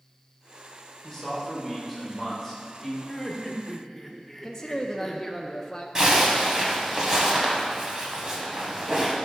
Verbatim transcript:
He saw for weeks and months. He... Consider that I'm here under a flat...